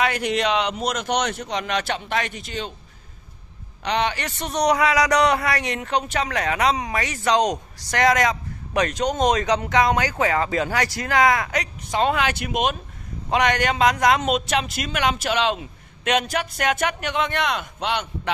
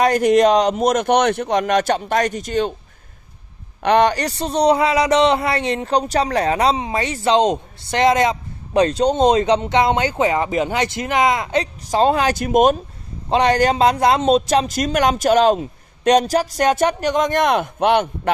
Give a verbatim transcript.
tay thì uh, mua được thôi, chứ còn uh, chậm tay thì chịu. uh, Isuzu Highlander hai nghìn không trăm lẻ năm, máy dầu, xe đẹp, bảy chỗ ngồi, gầm cao, máy khỏe, biển hai chín A X sáu hai chín bốn. Con này thì em bán giá một trăm chín mươi lăm triệu đồng. Tiền chất, xe chất nha các bác nhá. Vâng.